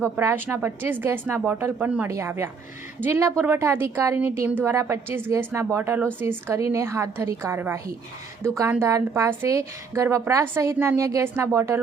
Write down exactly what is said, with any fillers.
વપરાશના પચીસ ગેસના બોટલ પણ મળી આવ્યા. જિલ્લા પુરવઠા અધિકારીની ટીમ દ્વારા પચીસ ગેસના બોટલો સીઝ કરીને હાથ ધરી કાર્યવાહી. દુકાનદાર પાસે ઘર વપરાશ સહિતના અન્ય ગેસના બોટલો